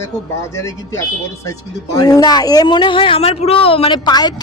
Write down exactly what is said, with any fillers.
দেখো বাজারে কিন্তু এত বড় সাইজ কিন্তু পায় না। এ মনে হয় আমার পুরো মানে পায়ের